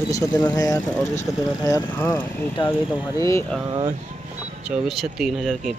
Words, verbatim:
किसको देना था यार, और किसको देना था यार। हाँ ईंटा आ गई तुम्हारी चौबीस से तीन हज़ार की।